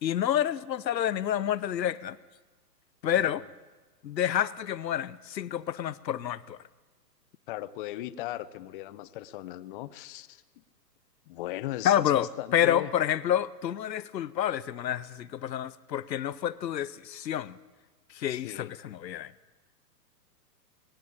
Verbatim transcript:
y no eres responsable de ninguna muerte directa, pero dejaste que mueran cinco personas por no actuar. Claro, puede evitar que murieran más personas, ¿no? Bueno, es, claro, pero, es bastante... pero, por ejemplo, tú no eres culpable si mueres a esas cinco personas porque no fue tu decisión que sí. hizo que se movieran.